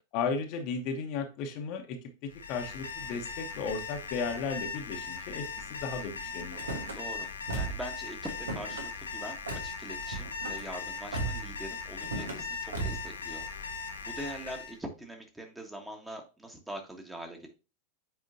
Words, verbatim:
Ayrıca liderin yaklaşımı ekipteki karşılıklı destek ve ortak değerlerle birleşince etkisi daha da güçleniyor. Doğru. Yani bence ekipte karşılıklı güven, açık iletişim ve yardımlaşma liderin olumlu etkisini çok destekliyor. Bu değerler ekip dinamiklerinde zamanla nasıl daha kalıcı hale